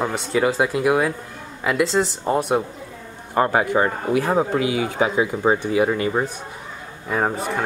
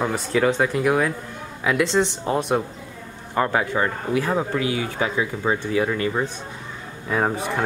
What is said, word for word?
or mosquitoes that can go in. And this is also our backyard. We have a pretty huge backyard compared to the other neighbors, and I'm just kind of